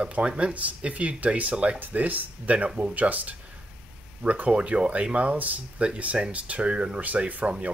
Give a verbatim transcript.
appointments. If you deselect this, then it will just record your emails that you send to and receive from your